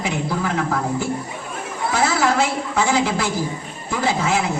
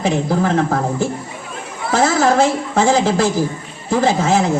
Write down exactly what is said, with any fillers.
అక్కడే దుర్మరణం పాలైంది. పదహారు అరవై పదల డెబ్బైకి తీవ్ర గాయాలయ్యాయి.